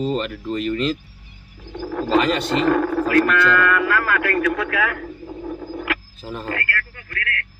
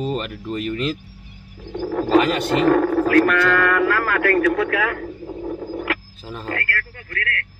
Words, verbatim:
Ada dua unit, banyak sih. lima enam ada yang jemput kah? Sana ha.